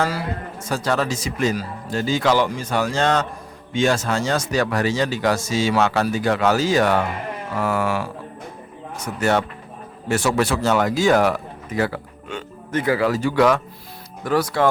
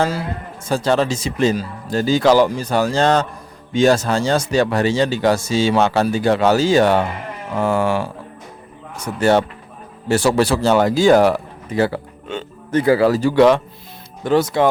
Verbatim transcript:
secara disiplin. Jadi kalau misalnya biasanya setiap harinya dikasih makan tiga kali ya eh, setiap besok-besoknya lagi ya tiga, tiga kali juga. Terus kalau